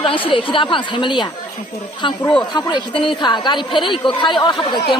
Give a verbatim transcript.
당시에 기다방 살면이야. 탕프로 탕프로 기다니까 가리 페레 이거 가리 어 하고 갈게.